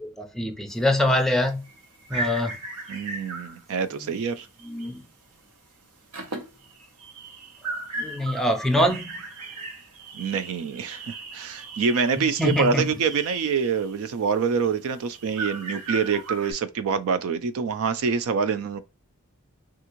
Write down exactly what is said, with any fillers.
काफी पेचीदा सवाल है यार। अ, हम्म, है तो सही यार। नहीं, अ, फिनॉल। नहीं। ये मैंने भी इसलिए पढ़ा था क्योंकि अभी ना ये जैसे वॉर वगैरह हो रही थी ना, तो उसमें ये न्यूक्लियर रिएक्टर और इस सब की बहुत बात हो रही थी, तो वहां से ये सवाल इन्होंने